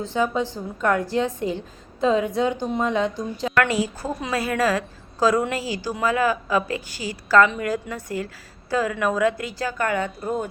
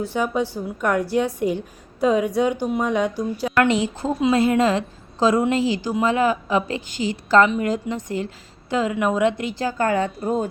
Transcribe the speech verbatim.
दिवसापासून काळजी असेल तर जर तुम्हाला तुमच्या आणि खूप मेहनत करूनही तुम्हाला अपेक्षित काम मिळत नसेल तर नवरात्रीच्या काळात रोज